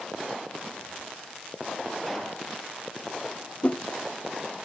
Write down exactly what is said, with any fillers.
(no speech)